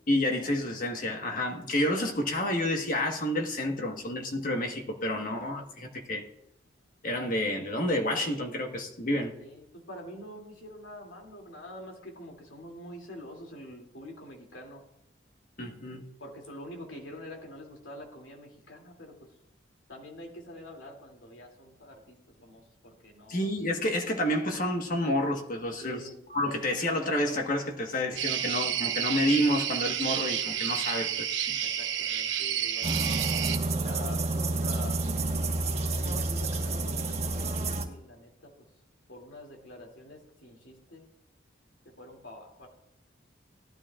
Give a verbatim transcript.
Y Yaritza y su esencia, ajá. Que yo los escuchaba y yo decía, ah, son del centro, son del centro de México, pero no, fíjate que eran de, ¿de dónde? De Washington creo que viven. Sí, pues para mí no, no hicieron nada malo, nada más que como que somos muy celosos el público mexicano. Uh-huh. Porque eso, lo único que dijeron era que no les gustaba la comida mexicana, pero pues también hay que saber hablar cuando ya son artistas famosos, porque no... Sí, es que, es que también pues son, son morros, pues, o sea, lo que te decía la otra vez, ¿te acuerdas que te estaba diciendo que no, como que no medimos cuando eres morro y como que no sabes, pues? Exactamente. La neta, pues, por unas declaraciones sin chiste, se fueron para abajo.